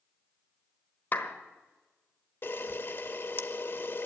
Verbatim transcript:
(no speech)